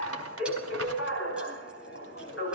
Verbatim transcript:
(no speech)